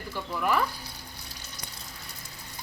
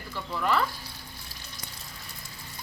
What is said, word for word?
எடுத்துக்க போகிறோம்.